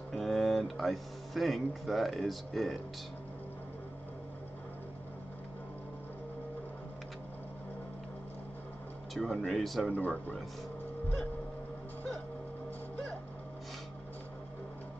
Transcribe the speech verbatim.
And I think that is it. two hundred eighty-seven to work with.